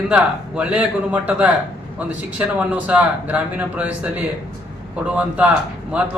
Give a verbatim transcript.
ಇಂದ ಒಳ್ಳೆಯ ಗುಣಮಟ್ಟದ ಒಂದು ಶಿಕ್ಷಣವನ್ನು ಸಹ ಗ್ರಾಮೀಣ ಪ್ರದೇಶದಲ್ಲಿ ಕೊಡುವಂಥ ಮಹತ್ವ